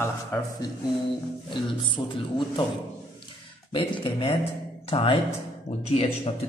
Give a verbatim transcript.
على حرف الأو الصوت الأو الطويل. بقية الكلمات tight والجي اتش ما